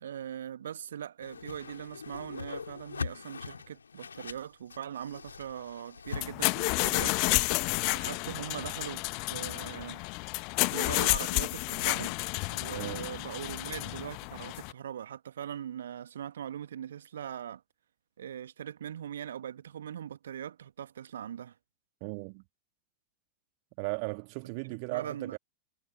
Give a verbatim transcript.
آه، بس لا، بي واي دي اللي انا اسمعه ان هي فعلا هي اصلا شركة بطاريات، وفعلا عاملة طفرة كبيرة جدا في السوق. هم دخلوا في العربيات، بقوا جامد دلوقتي في عربيات الكهرباء. حتى فعلا آه، سمعت معلومة ان تسلا آه، اشترت منهم يعني، او بقت بتاخد منهم بطاريات تحطها في تسلا عندها. مم. انا انا كنت شفت فيديو كده، عارف انت، ففعلا